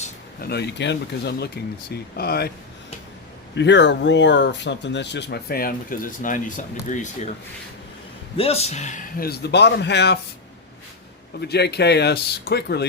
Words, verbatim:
I know you can because I'm looking to see. Hi. If you hear a roar or something, that's just my fan because it's ninety something degrees here. This is the bottom half of a J K S quick release.